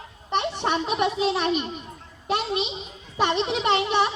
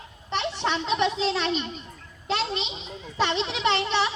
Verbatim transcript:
काही शांत बसले नाही. त्यांनी सावित्रीबाईंना